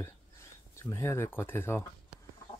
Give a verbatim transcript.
좀 해야 될 것 같아서